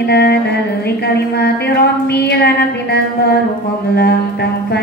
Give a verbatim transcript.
Kalimati Rabbi lana binal qalu qawlam tanfa